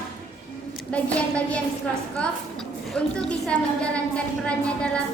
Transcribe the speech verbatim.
bagian-bagian mikroskop untuk bisa menjalankan perannya dalam